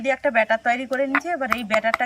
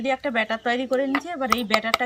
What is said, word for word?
দিয়ে একটা ব্যাটার তৈরি করে নিয়েছি। এবার এই ব্যাটারটা